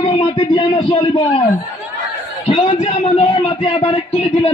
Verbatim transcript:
মাটি দিয়া নচলিব খিলঞ্জীয়া মানুহৰ মাটি আদানীক তুলি দিলে